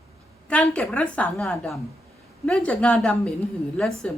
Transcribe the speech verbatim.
การเก็บรักษางาดำเนื่องจากงาดำเหม็นหืนและเสื่อม